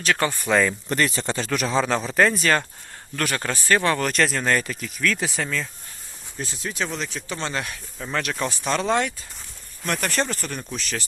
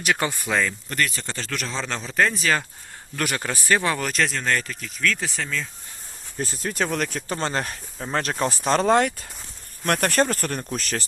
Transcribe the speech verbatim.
Magical Flame. Подивіться, яка теж дуже гарна гортензія, дуже красива, величезні в неї такі квіти самі. Пісоцвіття великі. То в мене Magical Starlight. У мене там ще просто один кущ є.